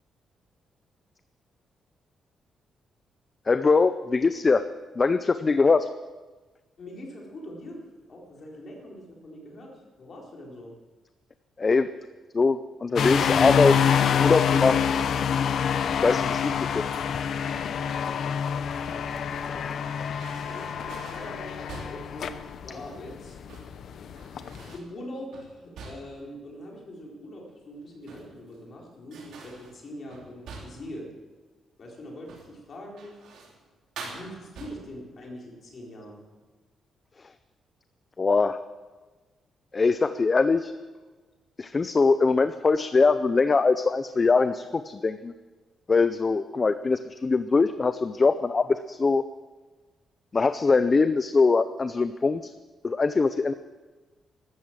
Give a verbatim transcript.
Hey Bro, wie geht's dir? Lange nichts mehr von dir gehört. Mir geht's ganz gut und dir? Auch seit längerem nichts mehr von dir gehört. Wo warst du denn so? Ey, so unterwegs, Arbeit, Urlaub gemacht, ich weiß nicht, das Übliche. Ich war jetzt im Urlaub ähm, und dann habe ich mir so im Urlaub so ein bisschen Gedanken darüber gemacht, wo ich mich denn in zehn Jahren sehe. Weißt du, da wollte ich dich fragen, wo siehst du dich denn eigentlich in zehn Jahren? Boah, ey, ich sag dir ehrlich, ich find's so im Moment voll schwer, so länger als so ein, zwei Jahre in die Zukunft zu denken. Weil so, guck mal, ich bin jetzt mit Studium durch, man hat so einen Job, man arbeitet so, man hat so sein Leben, ist so an so einem Punkt. Das Einzige, was sich ändert,